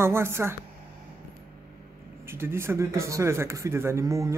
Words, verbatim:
Ah, ouais, ça. Tu te dis ça doit que ce sont les sacrifices des animaux.